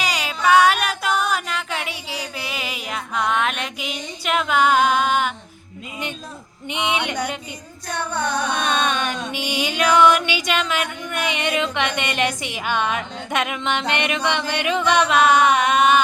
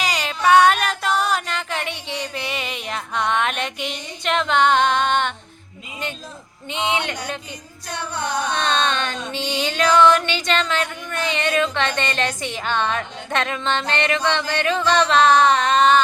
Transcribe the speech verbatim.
పాలతోన కడిగి వేయ ఆలకించవా నీలో నిజమెరుక తెలిసి ఆ ధర్మ మెరుగ మెరుగవా